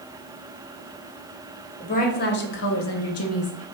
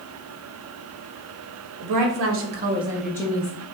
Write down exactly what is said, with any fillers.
A bright flash of colors under Jimmy's